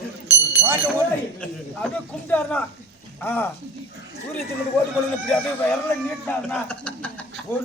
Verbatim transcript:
மாட்டு ஓட்டி அப்படியே கும்பிட்டாருனா ஆ சூரிய திமுக ஓட்டு போடுங்க இப்படி அப்படியே விரல நீட்டினாருனா